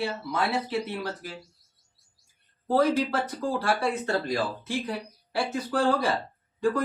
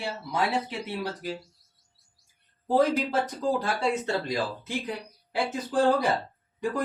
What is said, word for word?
गया, माइनस के तीन बच गए। कोई भी पक्ष को उठाकर इस तरफ ले आओ, ठीक है, एक्स स्क्वायर हो गया। देखो